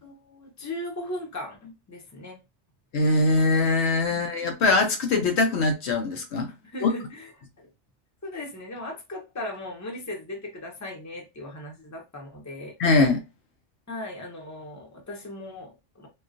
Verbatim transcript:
とじゅうごふんかんですね。ええ、やっぱり暑くて出たくなっちゃうんですか？どそうですね。でも暑かったらもう無理せず出てくださいねっていうお話だったので、ええ、はい、あの、私も